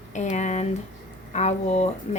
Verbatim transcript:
and I will